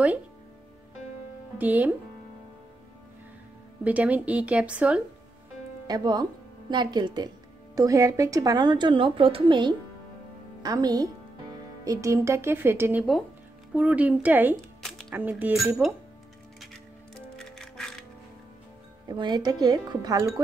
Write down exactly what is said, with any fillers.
দই, ডিম, vitamin E capsule এবং নারকেল তেল। তো হেয়ার প্যাকটি বানানোর জন্য প্রথমেই আমি এই ডিমটাকে ফেটে নিব। পুরো ডিমটাই আমি দিয়ে দিব এবং এটাকে খুব ভালো করে